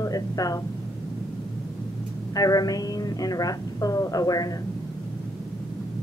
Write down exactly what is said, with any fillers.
itself. I remain in restful awareness.